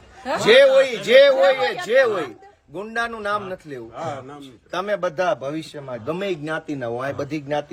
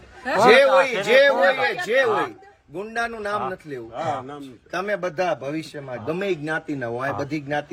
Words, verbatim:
જે હોય જે હોય જે હોય ગુંડાનું નામ નથી લેવું. તમે બધા ભવિષ્યમાં ગમે જ્ઞાતિના હોય, બધી જ્ઞાતિ